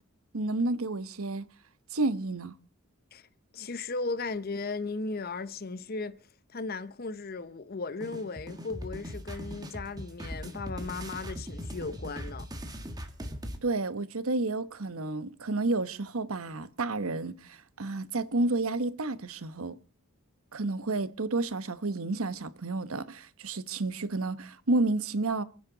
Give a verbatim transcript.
你能不能给我一些建议呢？其实我感觉你女儿情绪她难控制，我我认为会不会是跟家里面爸爸妈妈的情绪有关呢？对，我觉得也有可能，可能有时候吧，大人啊，在工作压力大的时候，可能会多多少少会影响小朋友的，就是情绪，可能莫名其妙。